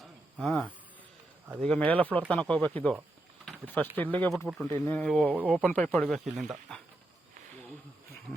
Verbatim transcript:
ಹಾಂ ಅದೀಗ ಮೇಲೆ ಫ್ಲೋರ್ ತನಕ ಹೋಗ್ಬೇಕಿದ್ದು. ಇದು ಫಸ್ಟ್ ಇಲ್ಲಿಗೆ ಬಿಟ್ಬಿಟ್ಟುಂಟು, ಇನ್ನೇ ಓಪನ್ ಪೈಪ್ ಹೊಡಿಬೇಕು ಇಲ್ಲಿಂದ.